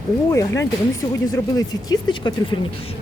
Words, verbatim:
Ой, а гляньте, вони сьогодні зробили ці тістечка трюфельні.